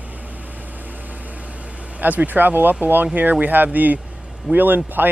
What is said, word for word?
As we travel up along here, we have the Whelen Pioneer